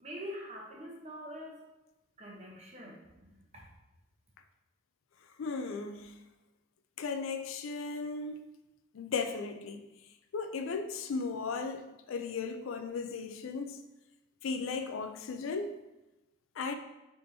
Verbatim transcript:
Maybe happiness now is connection. Hmm. Connection, definitely. You know, even small, real conversations feel like oxygen. And